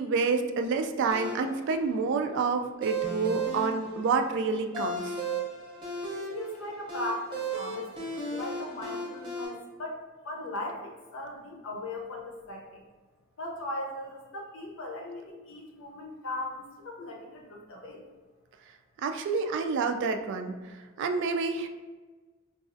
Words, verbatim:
waste less time and spend more of it on what really counts. It feels like a practice, honestly, like a mindfulness, but for life itself, being aware for the second, the choices, the people, and letting each moment count instead of letting it drift away. Actually, I love that one. And maybe